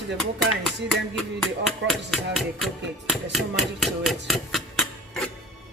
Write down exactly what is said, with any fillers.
the buka and you see them give you the okra, this is how they cook it. There's no magic to it.